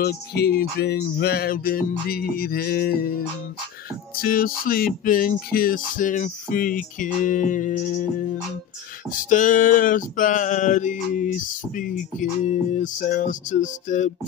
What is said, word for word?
Keeping grabbed and beating till sleeping, kissing, freaking. Stirs bodies speaking sounds to step